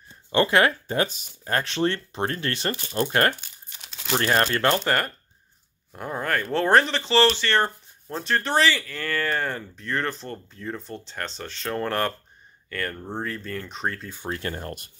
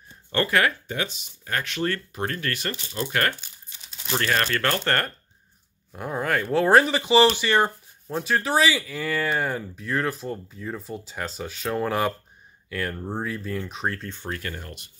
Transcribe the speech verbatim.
Okay, that's actually pretty decent. Okay, pretty happy about that. All right, well, we're into the close here. One, two, three, and beautiful, beautiful Tessa showing up, and Rudy being creepy freaking out.